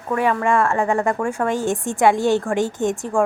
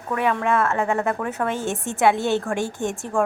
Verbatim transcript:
করে আমরা আলাদা আলাদা করে সবাই এসি চালিয়ে এই ঘরেই খেয়েছি।